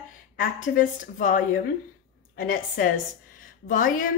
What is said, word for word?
Activist volume, and it says volume